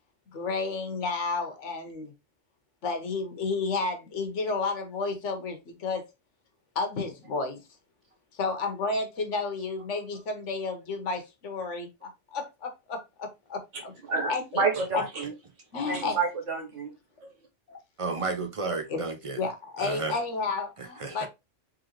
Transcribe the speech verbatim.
graying now, and but he he had he did a lot of voiceovers because of his voice. So I'm glad to know you. Maybe someday you'll do my story. Michael Duncan. Michael Duncan. Oh, Michael Clark Duncan. Yeah. Uh-huh. Anyhow, but